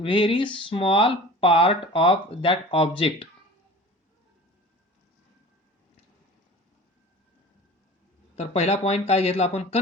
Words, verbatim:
very small part of that object. तर पहिला point काय घेतला आपण,